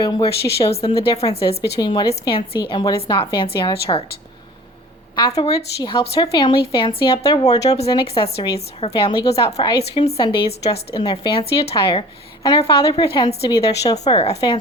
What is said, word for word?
where she shows them the differences between what is fancy and what is not fancy on a chart. Afterwards, she helps her family fancy up their wardrobes and accessories. Her family goes out for ice cream sundaes dressed in their fancy attire, and her father pretends to be their chauffeur, a fancy